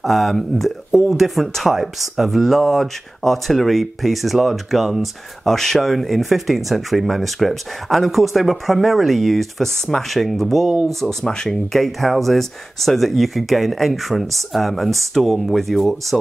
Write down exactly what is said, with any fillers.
Um, all different types of large artillery pieces, large guns, are shown in fifteenth century manuscripts, and of course they were primarily used for smashing the walls or smashing gatehouses so that you could gain entrance um, and storm with your soldiers.